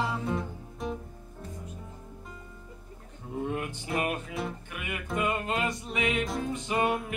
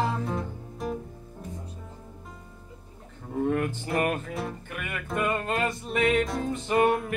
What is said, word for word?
Kurz nach dem Krieg, da war's Leben so